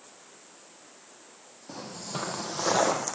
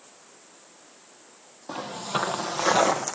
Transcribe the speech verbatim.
(no speech)